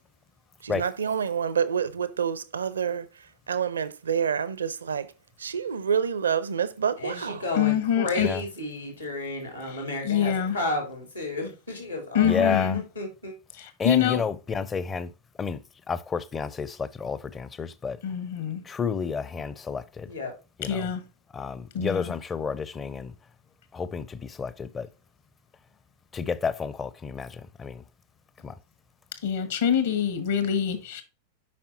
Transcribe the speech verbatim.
She's right. not the only one, but with, with those other elements there, I'm just like, she really loves Miss Buckwinkle. And she going mm-hmm. crazy yeah. during um, America yeah. Has a Problem, too. She goes, oh. Yeah. And, you know, you know, Beyonce hand, I mean, of course, Beyonce selected all of her dancers, but mm-hmm. truly a hand-selected. Yeah. You know, yeah. Um, the yeah. others, I'm sure, were auditioning and hoping to be selected, but to get that phone call, can you imagine? I mean, come on. Yeah, Trinity really